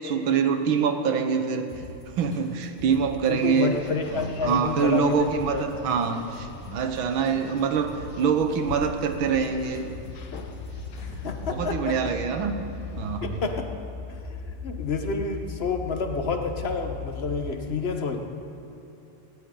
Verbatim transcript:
Super hero team up करेंगे, फिर team up करेंगे। हाँ, फिर लोगों की मदद, हाँ अच्छा ना, मतलब लोगों की मदद करते रहेंगे, बहुत ही बढ़िया लगेगा ना। हाँ दिस विल बी सो, मतलब बहुत अच्छा, मतलब एक एक्सपीरियंस हो।